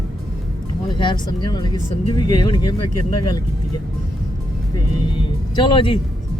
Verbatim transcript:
ਹੁਣ ਖੈਰ ਸਮਝਣ ਵਾਲੇ ਵੀ ਸਮਝ ਵੀ ਗਏ ਹੋਣਗੇ ਮੈਂ ਕਿਹਨਾਂ ਗੱਲ ਕੀਤੀ ਹੈ। ਤੇ ਚਲੋ ਜੀ